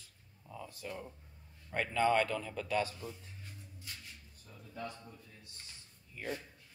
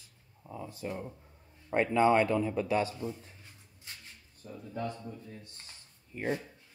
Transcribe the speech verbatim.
Uh, so right now I don't have a dashboard, so the dashboard is here.